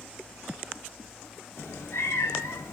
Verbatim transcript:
(no speech)